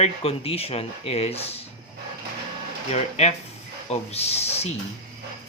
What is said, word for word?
third condition is your f of c